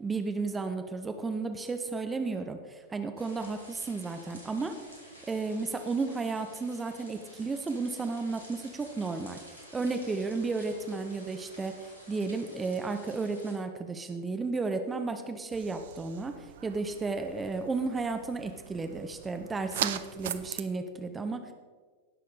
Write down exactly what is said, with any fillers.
birbirimize anlatıyoruz. O konuda bir şey söylemiyorum. Hani o konuda haklısın zaten ama e, mesela onun hayatını zaten etkiliyorsa bunu sana anlatması çok normal. Örnek veriyorum, bir öğretmen ya da işte diyelim e, arka, öğretmen arkadaşın diyelim, bir öğretmen başka bir şey yaptı ona ya da işte e, onun hayatını etkiledi, işte dersini etkiledi, bir şeyini etkiledi ama